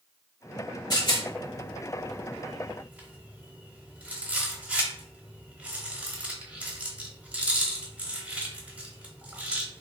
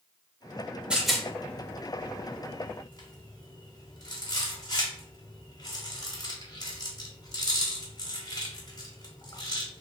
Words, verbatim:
(no speech)